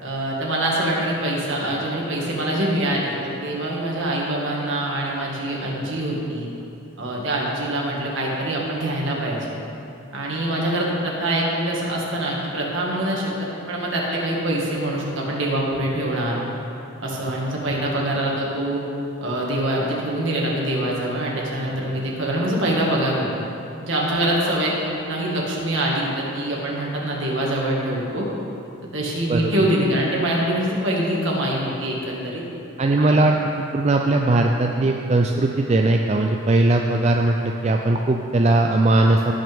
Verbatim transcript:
अ, तर मला असं वाटतं की पैसा अ, जे काही पैसे मला जे मिळाले, तर तेव्हा मी माझ्या आई-बाबांना आणि माझी आजी होती. अ, त्या आजीला म्हटलं काहीतरी आपण घ्यायला पाहिजे. आणि माझ्या घरात प्रथा आहे, की म्हणजे असं असतं ना, की प्रथा म्हणू नाही शकत, पण मग त्यातले काही पैसे म्हणू शकतो आपण देवापुढे ठेवणार, असं. आणि माझा पहिला पगार आला तर तो अ, देवा म्हणजे ठेवून दिलेला मी देवाजवळ आणि त्याच्यानंतर मी ते कारण माझा पहिला पगार होता. म्हणजे आमच्या घरात सवय आहे, कुठूनही लक्ष्मी आली, तर ती आपण म्हणतात ना, देवाजवळ ठेवतो. तर तशी मी बरोबर. ठेवलेली कारण ते माझ्यासाठी पहिली कमाई होती एकंदरीत. आणि मला वाटतं ती पूर्ण आपल्या भारतातली एक संस्कृतीच आहे नाही का? म्हणजे पहिला पगार म्हटलं की आपण खूप त्याला मान